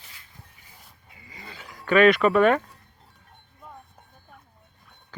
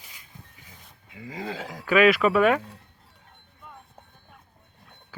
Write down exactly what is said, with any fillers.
Криєш кобили?